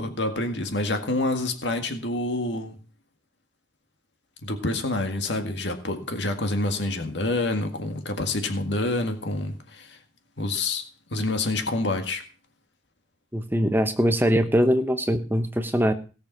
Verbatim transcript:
do aprendiz, mas já com as sprites do do personagem, sabe? Já, já com as animações de andando, com o capacete mudando, com os, as animações de combate. Entendi. Ah, você começaria pelas animações, pelos personagens.